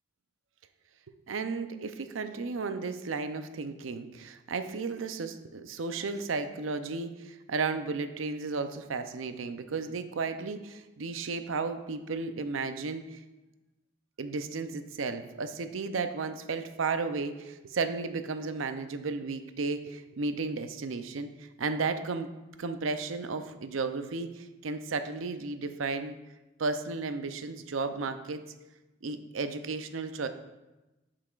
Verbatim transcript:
And if we continue on this line of thinking, I feel the so- social psychology around bullet trains is also fascinating because they quietly reshape how people imagine distance itself. A city that once felt far away suddenly becomes a manageable weekday meeting destination, and that com- compression of geography can subtly redefine personal ambitions, job markets, e- educational choices